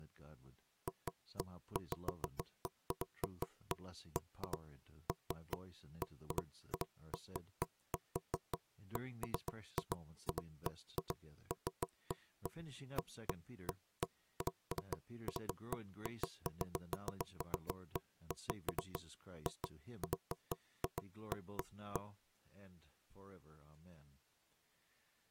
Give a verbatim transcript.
that God would somehow put his love and truth and blessing and power into my voice and into the words that are said. And during these precious moments that we invest together, we're finishing up Second Peter. Uh, Peter said, "Grow in grace and in the knowledge of our Lord and Savior Jesus Christ. To him be glory both now and forever. Amen."